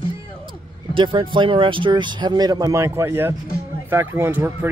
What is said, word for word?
different flame arrestors. Haven't made up my mind quite yet. Factory ones work pretty